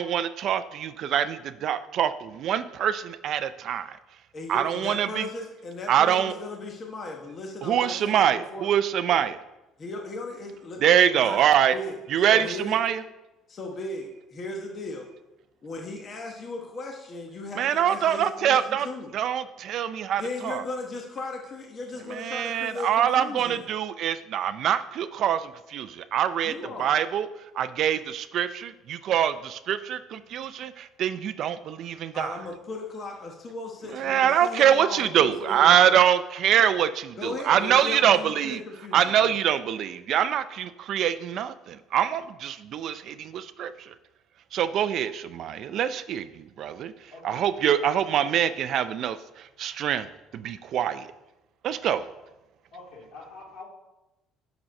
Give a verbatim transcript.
want to talk to you because I need to talk to one person at a time. I don't want to be. I don't. Be Shemaiah, listen, who is Shemaiah? Who is Shemaiah? He, he already, look, there you go. All right. Big. You ready, so Shemaiah? So big. Here's the deal. When he asks you a question, you have man, to don't don't don't tell don't don't tell me how then to talk. You're gonna just try to create. You're just gonna man. Try to all I'm gonna do is no. Nah, I'm not causing confusion. I read you the are. Bible. I gave the scripture. You call the scripture confusion, then you don't believe in God. I'm gonna put a clock of two oh six. Man, I don't care what you do. I don't care what you do. I know you don't believe. I know you don't believe. Yeah, I'm not creating nothing. I'm gonna just do is hitting with scripture. So go ahead, Shemaiah. Let's hear you, brother. I hope you're. I hope my man can have enough strength to be quiet. Let's go.